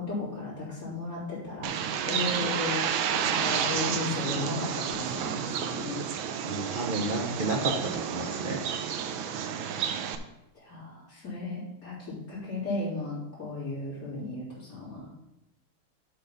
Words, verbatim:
友からたくさんもらってたら、えー、多分なってなかったと思いますね。じゃあそれがきっかけで今こういうふうにゆうとさんは